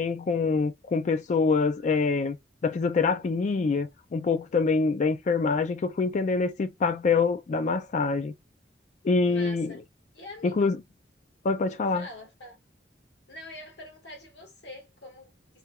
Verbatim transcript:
com, com pessoas é, da fisioterapia, um pouco também da enfermagem, que eu fui entendendo esse papel da massagem. Massa. E, E a mim, inclusive, pode falar. fala, fala. Não, eu ia perguntar de você, como